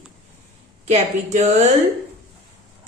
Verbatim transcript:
capital